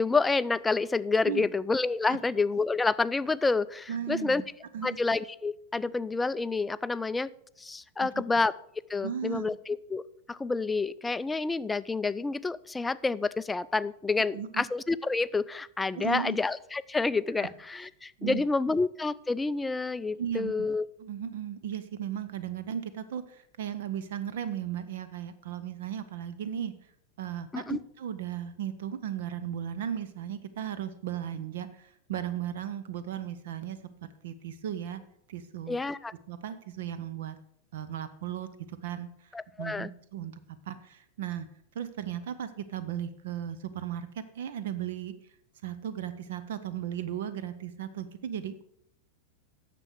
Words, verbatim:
Jumbo enak kali, seger Mhm. gitu, belilah teh jumbo, udah delapan ribu tuh. Terus Mmm, nanti heeh. maju lagi, ada penjual ini, apa namanya, eee, Mhm. kebab gitu, lima Oh. belas ribu, aku beli, kayaknya ini daging-daging gitu sehat deh buat kesehatan, dengan Mhm. asumsi seperti itu. Ada Mhm. aja alasannya gitu, kayak jadi Mhm. membengkak jadinya, gitu. Iya, mhm mhm, iya sih memang kadang-kadang kita tuh kayak nggak bisa ngerem ya, Mbak, ya, kayak kalau misalnya apalagi nih, eee, kan Mhm. kita udah ngitung anggaran bulanan misalnya kita harus belanja barang-barang kebutuhan misalnya seperti tisu ya, tisu Iya. tisu apa, tisu yang buat, eee, ngelap mulut gitu kan, kemudian Heeh. tisu untuk apa. Nah, terus ternyata pas kita beli ke supermarket, eh, ada beli satu gratis satu atau beli dua gratis satu, kita jadi